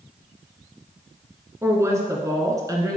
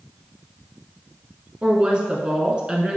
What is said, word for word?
Or was the vault under